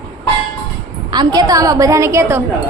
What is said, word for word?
આમ કેતો આમાં બધાને કેતો